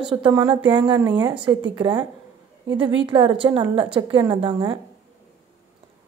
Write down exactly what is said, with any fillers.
சுத்தமான தேங்காய் எண்ணெயை சேர்த்திக்கிறேன். இது வீட்டில் அரைச்ச நல்ல செக்கு எண்ணெய் தாங்க.